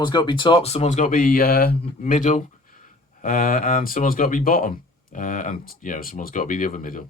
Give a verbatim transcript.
Someone's got to be top, someone's got to be uh, middle, uh, and someone's got to be bottom, uh, and you know someone's got to be the other middle.